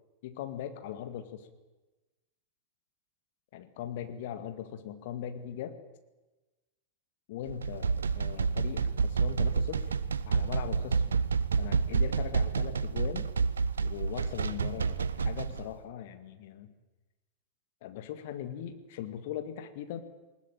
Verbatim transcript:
في باك على ارض الخصم. يعني الكامباك دي على ارض الخصم، الكامباك دي جت وانت آه، فريق خسران ثلاثة صفر على ملعب الخصم، انا قدرت ارجع بثلاث اجوان واكسب المباراه. حاجه بصراحه يعني آه، بشوفها ان دي في البطوله دي تحديدا